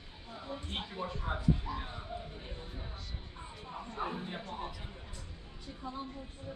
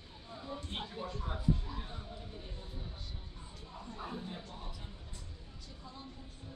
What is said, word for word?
İyi ki boş bırakmışım ya. Şey kalan borçları